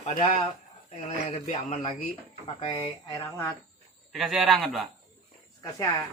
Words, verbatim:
Padahal yang lebih aman lagi pakai air hangat. Dikasih air hangat, Pak? Kasih